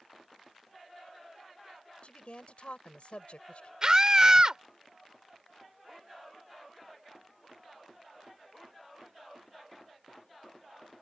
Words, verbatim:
She began to talk on the subject which... Ah!